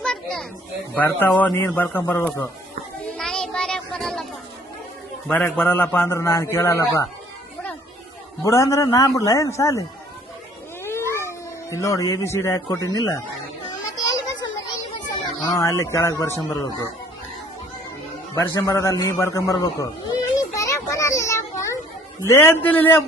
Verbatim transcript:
ಬರ್ತಾವೋ ನೀನ್ ಬರ್ಕೊಂಡ್ ಬರ್ಬೇಕು. ಬರಕ್ ಬರಲ್ಲಪ್ಪ ಅಂದ್ರ ನಾನ್ ಕೇಳಲ್ಲಪ್ಪ. ಬಿಡು ಅಂದ್ರೆ ನಾ ಬಿಡ್ಲ ಏನ್ ಸಾಲಿ? ಇಲ್ಲಿ ನೋಡಿ ಎ ಬಿ ಸಿ ಡಿ ಹಾಕಿ ಕೊಟ್ಟಿನಿಲ್ಲ. ಹಾ ಅಲ್ಲಿ ಕೆಳಗ್ ಬರ್ಸ್ಕೊಂಡ್ ಬರ್ಬೇಕು. ಬರ್ಸ್ಕೊಂಡ್ ಬರೋದಲ್ಲಿ ನೀ ಬರ್ಕೊಂಡ್ ಬರ್ಬೇಕು. ಲೇ ಅಂತಿಲ್ಲ.